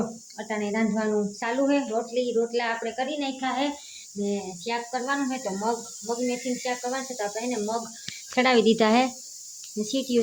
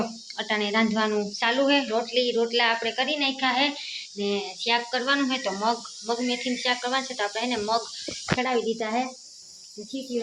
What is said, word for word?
અટાણે રાંધવાનું ચાલુ છે। રોટલી રોટલા આપણે કરી નાખ્યા છે ને શાક કરવાનું છે, તો મગ મગ મેથીનું શાક કરવાનું છે, તો આપણે એને મગ ચડાવી દીધા છે ને સીટીયું